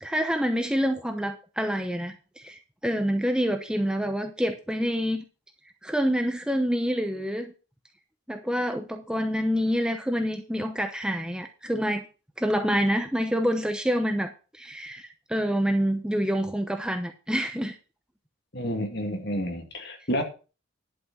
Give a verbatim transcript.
ถ้าถ้ามันไม่ใช่เรื่องความลับอะไรอะนะเออมันก็ดีกว่าพิมพ์แล้วแบบว่าเก็บไว้ในเครื่องนั้นเครื่องนี้หรือ แบบว่าอุปกรณ์นั้นนี้แล้วคือมันมีมีโอกาสหายอ่ะคือมายสำหรับมายนะมายคิดว่าบนโซเชียลมันแบบ เออมันอยู่ยงคงกระพันอ่ะ อืมอืมอืมแล้ว